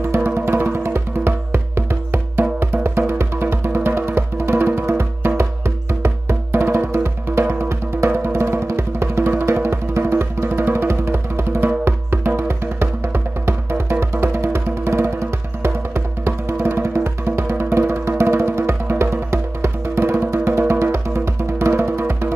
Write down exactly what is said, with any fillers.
(no speech)